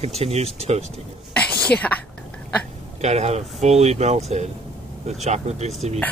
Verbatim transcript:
continues toasting it. Yeah. Gotta have it fully melted. The chocolate needs to be